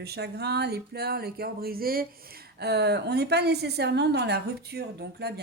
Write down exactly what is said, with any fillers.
Le chagrin, les pleurs, les cœurs brisés. Euh, on n'est pas nécessairement dans la rupture. Donc là, bien